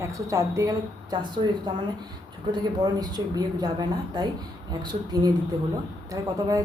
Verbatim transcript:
একশো চার দিয়ে গেলে চারশো যেত, তার মানে ছোটো থেকে বড় নিশ্চয়ই বিয়ে যাবে না, তাই একশো তিনে দিতে হলো। তাহলে কত